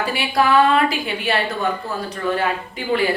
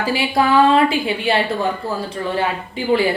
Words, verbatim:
അതിനെക്കാട്ടി ഹെവി ആയിട്ട് വർക്ക് വന്നിട്ടുള്ള ഒരു അടിപൊളി